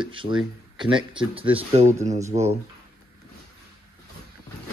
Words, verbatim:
Literally connected to this building as well.